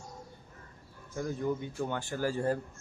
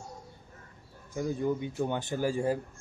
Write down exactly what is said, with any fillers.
चलो जो भी, तो माशाल्लाह जो है